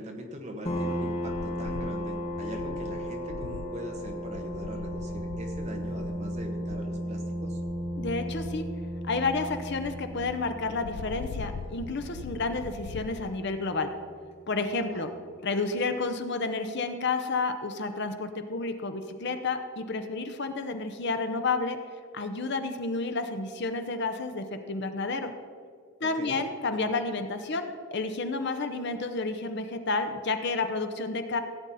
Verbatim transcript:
El calentamiento global tiene un impacto tan grande, ¿hay algo que la gente común pueda hacer para ayudar a reducir ese daño, además de evitar a los plásticos? De hecho, sí, hay varias acciones que pueden marcar la diferencia, incluso sin grandes decisiones a nivel global. Por ejemplo, reducir el consumo de energía en casa, usar transporte público o bicicleta y preferir fuentes de energía renovable ayuda a disminuir las emisiones de gases de efecto invernadero. Ok, También cambiar la alimentación, eligiendo más alimentos de origen vegetal, ya que la producción de carne